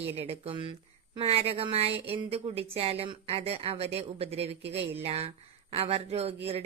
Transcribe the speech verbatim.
കയ്യിലെടുക്കും. മാരകമായ എന്തു കുടിച്ചാലും അത് അവരെ ഉപദ്രവിക്കുകയില്ല. അവർ രോഗികളുടെ